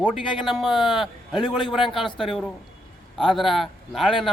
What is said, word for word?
ಓಟಿಗಾಗಿ ನಮ್ಮ ಹಳ್ಳಿಗಳಿಗೆ ಬರಂಗೆ ಕಾಣಿಸ್ತಾರೆ ಇವರು. ಆದ್ರೆ ನಾಳೆ